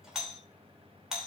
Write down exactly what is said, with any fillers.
(no speech)